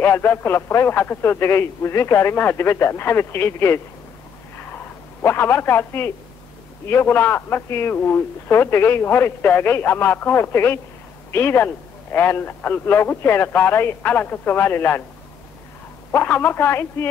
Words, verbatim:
ee albaabka la furay waxaa ka soo degay wasiirka arrimaha dibadda Maxamed Siciid Gees waxa markaasi iyaguna markii uu soo degay hor istaagay ama ka hor tagay ciidan loogu jeen qaaray calanka Somaliland waxa markaa intii